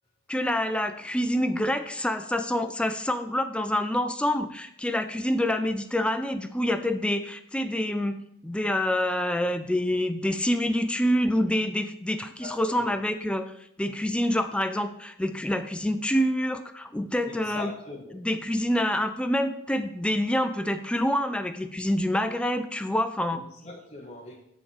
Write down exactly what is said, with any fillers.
que la, la cuisine grecque, ça, ça, ça s'englobe dans un ensemble qui est la cuisine de la Méditerranée. Du coup, il y a peut-être des, tu sais, des, des, euh, des, des similitudes ou des, des, des trucs qui se ressemblent avec euh, des cuisines, genre par exemple les, la cuisine turque, ou peut-être euh, des cuisines un peu, même peut-être des liens peut-être plus loin, mais avec les cuisines du Maghreb, tu vois. Enfin. Exactement, oui.